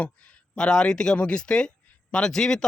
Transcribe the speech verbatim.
మరి ఆ రీతిగా ముగిస్తే మన జీవితం